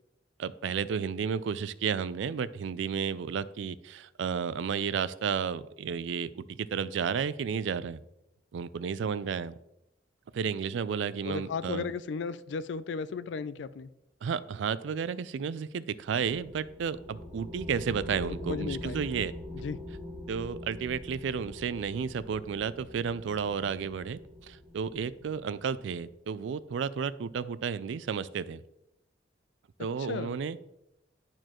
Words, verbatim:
अ, पहले तो हिंदी में कोशिश किया हमने बट हिंदी में बोला कि अ, अम्मा ये रास्ता य ये ऊटी की तरफ जा रहा है कि नहीं जा रहा है? उनको नहीं समझ में आया। फिर इंग्लिश में बोला कि मतलब मम हाथ वगैरह अ, के सिग्नल्स जैसे होते हैं वैसे भी ट्राई नहीं किया आपने? हाँ, हाथ वगैरह के सिग्नल्स देखिए दिखाए बट अब ऊटी कैसे बताएँ उनको? समझ नहीं मुश्किल तो पाए। ये है। जी। तो अल्टीमेटली फिर उनसे नहीं सपोर्ट मिला तो फिर हम थोड़ा और आगे बढ़े। तो एक अंकल थे, तो वो थोड़ा-थोड़ा टूटा-फूटा हिंदी समझते थे। तो अच्छा। उन्होंने